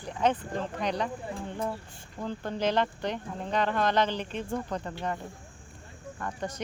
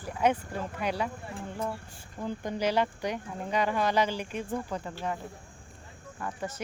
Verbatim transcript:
Ice cream खायला. म्हणलं ऊन पण लय लागतंय आणि गार हवा लागली की झोपतात गाडी. आता